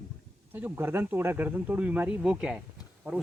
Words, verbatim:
तो जो गर्दन तोड़ है, गर्दन तोड़ बीमारी वो क्या है और